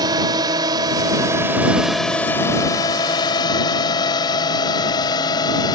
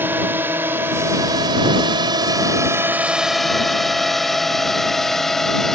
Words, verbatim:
(no speech)